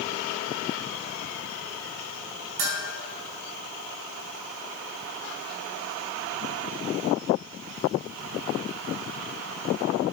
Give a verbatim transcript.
(no speech)